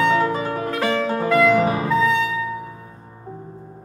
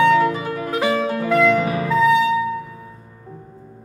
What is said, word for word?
(no speech)